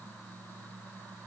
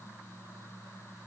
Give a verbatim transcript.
(no speech)